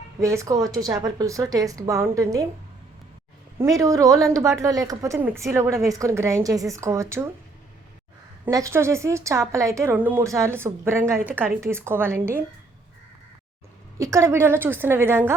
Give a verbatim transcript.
వేసుకోవచ్చు. చేపల పులుసులో టేస్ట్ బాగుంటుంది. మీరు రోల్ అందుబాటులో లేకపోతే మిక్సీలో కూడా వేసుకొని గ్రైండ్ చేసేసుకోవచ్చు. నెక్స్ట్ వచ్చేసి చేపలు అయితే రెండు మూడు సార్లు శుభ్రంగా అయితే కడిగి తీసుకోవాలండి. ఇక్కడ వీడియోలో చూస్తున్న విధంగా